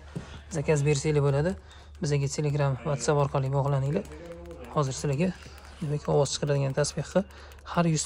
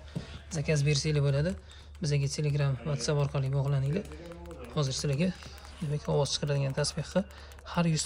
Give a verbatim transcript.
zakaz bersanglar bo'ladi. Bizga Telegram, WhatsApp orqali bog'laninglar. Hozir sizlarga demak ovoz chiqaradigan tasbehni har yuz